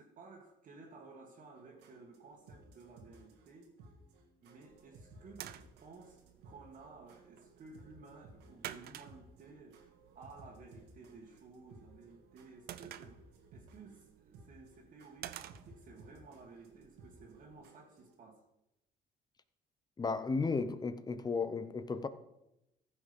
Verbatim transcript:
Je ne sais pas quelle est ta relation avec le concept de la vérité, mais est-ce que tu penses qu'on a, est-ce que l'humain ou l'humanité a la vérité des choses, la vérité, est-ce que, est-ce que ces, ces théories scientifiques, c'est vraiment la vérité? Est-ce que c'est vraiment ça qui se passe? Bah, nous, on, on, on pourra- on- on peut pas.